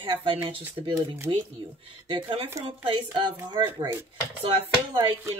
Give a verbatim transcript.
have financial stability with you. They're coming from a place of heartbreak. So I feel like, you